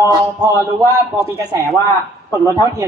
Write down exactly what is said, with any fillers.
พอพอรู้ว่าพอมีกระแสว่าตกลดเท่าเทียม